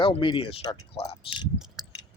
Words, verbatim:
Tell media start to collapse.